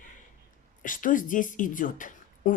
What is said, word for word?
Что здесь идет?